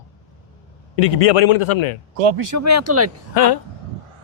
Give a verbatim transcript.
এটা কি বিয়ে বাড়ি মনে হচ্ছে সামনে? কফি শপে এত লাইট? হ্যাঁ